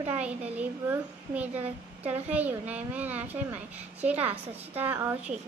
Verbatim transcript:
Die in the river มีจระเข้อยู่ในแม่น้ำใช่ไหม Cheetah Cheetah Ostrich